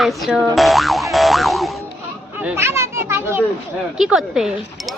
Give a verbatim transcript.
এসো কি করতে?